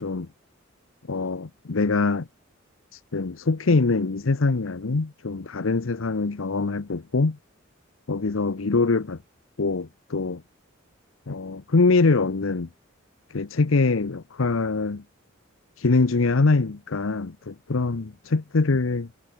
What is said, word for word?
좀, 어, 내가 지금 속해 있는 이 세상이 아닌 좀 다른 세상을 경험해보고, 거기서 위로를 받고, 또, 어, 흥미를 얻는 그 책의 역할, 기능 중에 하나이니까, 또 그런 책들을